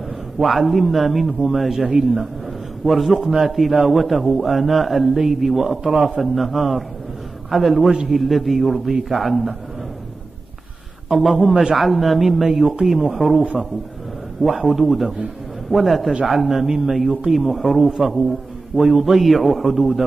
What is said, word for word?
وعلمنا منه ما جهلنا وارزقنا تلاوته آناء الليل وأطراف النهار على الوجه الذي يرضيك عنا. اللهم اجعلنا ممن يقيم حروفه وحدوده، ولا تجعلنا ممن يقيم حروفه ويضيع حدوده.